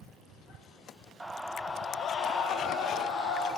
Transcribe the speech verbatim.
(no speech)